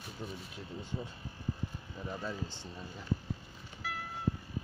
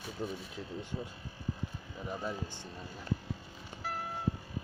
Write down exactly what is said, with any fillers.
Burada da bir kedimiz var. Beraber yesinler ya.